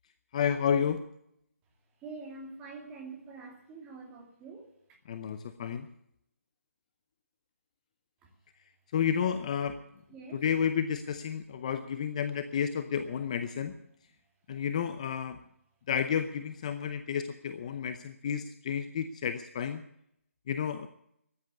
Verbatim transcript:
Hi, how are you? Hey, I'm fine. Thank you for asking. How about you? I'm also fine. So, you know, uh, Yes. today we'll be discussing about giving them the taste of their own medicine. And, you know, uh, the idea of giving someone a taste of their own medicine feels strangely satisfying. You know,